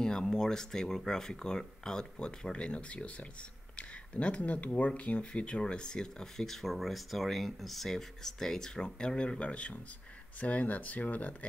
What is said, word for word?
a more stable graphical output for Linux users. The N A T networking feature received a fix for restoring saved states from earlier versions seven point zero point